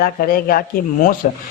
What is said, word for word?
करेगा कि मूस